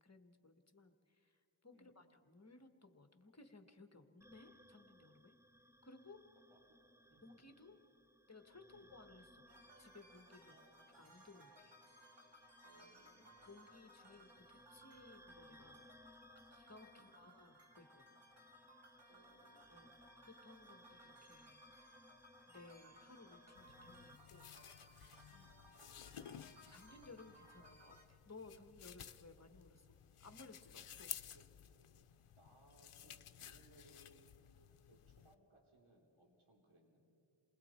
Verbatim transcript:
그랬는지 모르겠지만 모기를 많이 안 물렸던 것 같아. 모기에 대한 기억이 없네? 작년 여름에. 그리고 모기도 내가 철통 보관을 했어. 집에 모기를 이렇게 안 들어오게. 모기 주인 그 퇴치 그거 내가 기가 막힌 거 하나 갖고 있거든. 어, 그것도 항상 또 이렇게 내 하루 루틴 중에 있고. 작년 여름이 괜찮은 것 같아. 너 작년 여름에 왜 많이 물렸어? 안 물렸어? 없어. 초반까지는 엄청 그랬는데